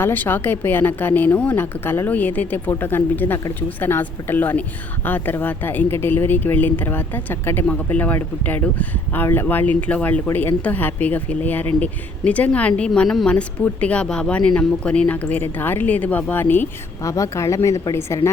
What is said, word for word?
చాలా షాక్ అయిపోయానక్క నేను. నాకు కలలో ఏదైతే ఫోటో కనిపించిందో అక్కడ చూశాను హాస్పిటల్లో అని. ఆ తర్వాత ఇంకా డెలివరీకి వెళ్ళిన తర్వాత చక్కటి మగపిల్లవాడు పుట్టాడు. వాళ్ళ వాళ్ళ ఇంట్లో వాళ్ళు కూడా ఎంతో హ్యాపీగా ఫీల్ అయ్యారండి. నిజంగా అండి, మనం మనస్ఫూర్తిగా బాబాని నమ్ముకొని నాకు వేరే దారి లేదు బాబా అని బాబా కాళ్ళ మీద పడేశారు.